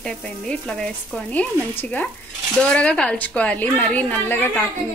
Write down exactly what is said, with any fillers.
అయిపోయింది. ఇట్లా వేసుకొని మంచిగా దోరగా కాల్చుకోవాలి, మరి నల్లగా కాకుండా.